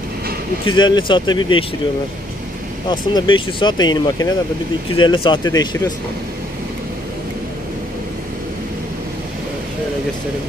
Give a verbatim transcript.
iki yüz elli saatte bir değiştiriyorlar. Aslında beş yüz saat de yeni makineler de, bir de iki yüz elli saatte değiştiriyoruz. Şöyle göstereyim.